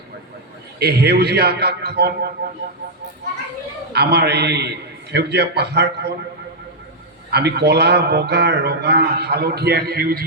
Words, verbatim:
এই সেউজীয়া আকাশখন, আমাৰ এই সেউজীয়া পাহাৰখন, আমি কলা, বগা, ৰঙা, হালধীয়া, সেউজীয়া